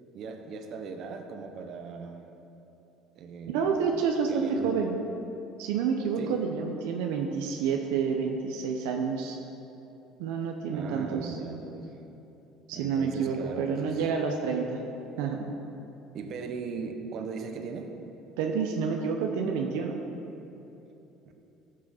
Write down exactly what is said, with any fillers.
Ya, ya está de edad como para No, de hecho es eh, bastante viajar. joven. Si no me equivoco, de ¿Sí? Jong tiene veintisiete, veintiséis años. No, no tiene Ah, tantos, ya. si no me Entonces, equivoco, claro, pero no llega a pues. los treinta. ¿Y Pedri, cuánto dices que tiene? Pedri, si no me equivoco, tiene veintiuno.